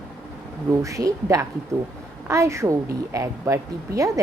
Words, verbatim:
রসিক ডাকিত, আয় সৌরি একবার টিপিয়া দেখ।